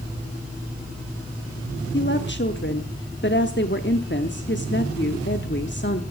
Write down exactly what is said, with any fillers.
He loved children, but as they were infants, his nephew Edwy, son